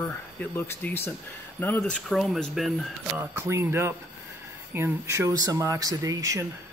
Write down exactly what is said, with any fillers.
it looks decent. None of this chrome has been uh, cleaned up and shows some oxidation.